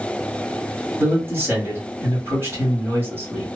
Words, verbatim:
Philip descended and approached him noiselessly.